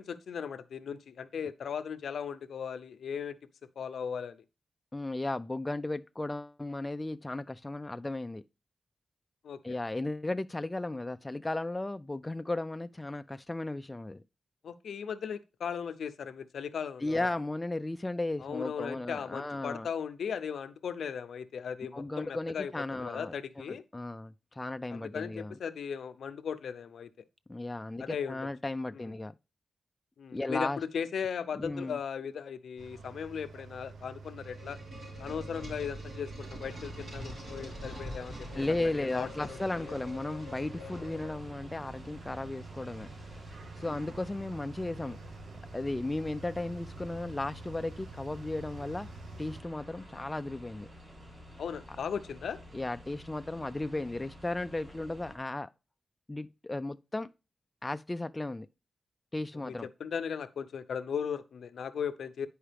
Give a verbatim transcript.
వచ్చిందనమాట దీని నుంచి. అంటే తర్వాత నుంచి ఎలా వండుకోవాలి? ఏమేమి టిప్స్ ఫాలో అవ్వాలని? హ్మ్. యాహ్! బొగ్గంటి పెట్టుకోవడం అనేది చానా కష్టమని అర్థమైంది. ఓకే. యాహ్! ఎందుకంటే చలికాలం గదా! చలికాలంలో బొగ్గంటుకోవడం అనేది చానా కష్టమైన విషయం అది. ఓకే. ఈ మధ్యలో కాలంలో చేసారా మీరు చలికాలంలో? యాహ్! మొన్ననే రీసెంట్‌గా చేసినాం. ఒక అవునవును. మన అంటే ఆ ఆ! మంచు పడతా ఉండి అది అంటుకోవట్లేదేమో అయితే. అది మొత్తం మెత్తగా బొగ్గంటుకోనికి చానా అయిపోతుంది గదా! తడికి. చానా ఆ! చానా టైం అందుకని పట్టిందిగ. చెప్పేసి అది మండుకోవట్లేదేమో అయితే. యాహ్! అందుకే అదే చానా అయ్యుండొచ్చు. టైం హ్మ్. పట్టిందిగ. హ్మ్. ఇగ మీరప్పుడు లాస్ట్ చేసే పద్ధతులు హ్మ్. ఆహ్, విధ ఇది సమయంలో ఎప్పుడైనా అనుకున్నారా ఇట్లా అనవసరంగా ఇదంతా చేసుకుంటున్నా బయటికెళ్ళి తిన్నాను పోయి సరిపోయింది ఏమని చెప్పేసి లే అట్లాంటి లేదు. థాట్స్ అట్లా ఏమైనా వచ్చినాయా? అస్సలనుకోలే. మనం బయటి ఫుడ్ తినడం అంటే ఆరోగ్యం ఖరాబ్ చేసుకోవడమే. సో, అందుకోసం మేము మంచిగా చేసాం. అది మేము ఎంత టైం తీసుకున్నా గాని లాస్ట్ వరకి కబాబ్ జేయడం వల్ల టేస్ట్ మాత్రం చాలా అదిరిపోయింది. అవునా? ఆహ్, బాగొచ్చిందా? యాహ్! టేస్ట్ మాత్రం అదిరిపోయింది. రెస్టారెంట్‌లో ఎట్లుంటదో ఆహ్, డిట్ మొత్తం యాజ్ ఇట్ ఈజ్ అట్లే ఉంది. టేస్ట్ మీరు మాత్రం. చెప్తుంటేనే నాకు కొంచెం ఇక్కడ నోరూరుతుంది. నాకు ఎప్పుడైనా చే